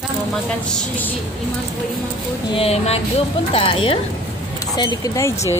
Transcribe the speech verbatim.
Mau makan pergi Imago Imago. Ya, Imago pun tak ya. Saya di kedai je.